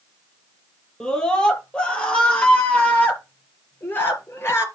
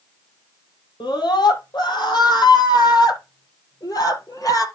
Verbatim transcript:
Oh, oh, no, no.